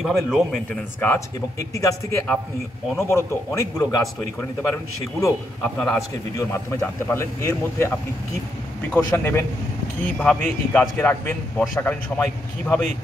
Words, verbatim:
এইভাবে লো মেনটেন্যান্স গাছ এবং একটি গাছ থেকে আপনি অনবরত অনেকগুলো গাছ তৈরি করে নিতে পারবেন, সেগুলো আপনারা আজকের ভিডিওর মাধ্যমে জানতে পারলেন। এর মধ্যে আপনি কী প্রিকশন নেবেন, কিভাবে এই গাছকে রাখবেন, বর্ষাকালীন সময় কিভাবে